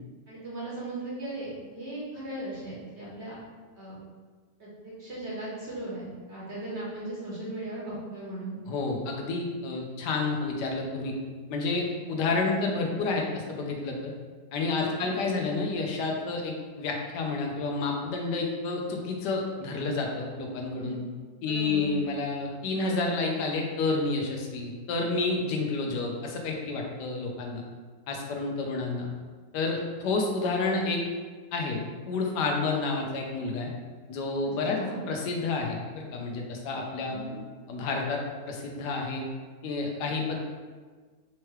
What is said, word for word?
आणि तुम्हाला समजलं की अरे, हे खरे रश आहेत, जे आपल्या अ, प्रत्यक्ष जगात सुरू आहेत. rather than आपण जे सोशल मीडियावर बघतोय म्हणून. हो, अगदी अ, छान विचारलत तुम्ही. म्हणजे उदाहरण तर भरपूर आहेत तसं बघितलं तर. आणि आजकाल काय झालं ना, यशाचं एक व्याख्या म्हणा किंवा मापदंड इतकं चुकीचं धरलं जातं लोकांकडून, की बरोबर. मला तीन हजार लाइक आले तर मी यशस्वी, तर मी जिंकलो जग, असं काहीतरी वाटतं लोकांना, खास करून तरुणांना. तर ठोस उदाहरण एक आहे. फूड फार्मर नावाचा एक मुलगा आहे, जो बराच अच्छा. प्रसिद्ध आहे बरं का. म्हणजे तसा आपल्या हं. भारतात प्रसिद्ध आहे. ते काही पद